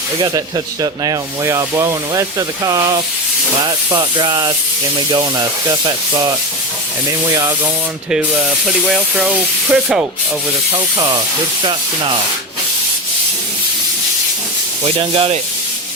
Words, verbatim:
We got that touched up now, and we are blowing the rest of the car off. While that spot dries, then we go on to scuff that spot. And then we are going to uh, pretty well throw clear coat over this whole car, good stripes and all. We done got it